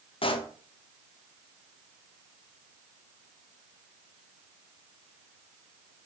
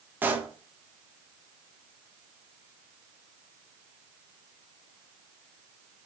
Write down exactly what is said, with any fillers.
(no speech)